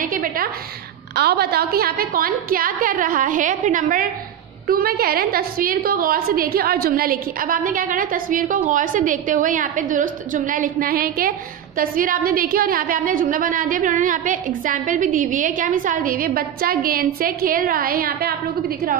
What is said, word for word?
कि बेटा आओ बताओ कि यहाँ पे कौन क्या कर रहा है। फिर नंबर टू में कह रहे हैं तस्वीर को गौर से देखिए और जुमला लिखिए। अब आपने क्या करना है, तस्वीर को गौर से देखते हुए यहाँ पे दुरुस्त जुमला लिखना है कि तस्वीर आपने देखी और यहाँ पे आपने जुमला बना दिया। फिर उन्होंने यहाँ पे एग्जाम्पल भी दी हुई है, क्या मिसाल दी हुई है, बच्चा गेंद से खेल रहा है। यहाँ पे आप लोगों को भी दिख रहा